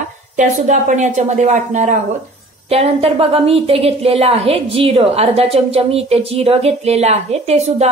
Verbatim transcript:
त्या सुद्धा आपण याच्यामध्ये वाटणार आहोत. त्यानंतर बघा मी इथे घेतलेलं आहे जिरं, अर्धा चमचा मी इथे जिरं घेतलेलं आहे, ते सुद्धा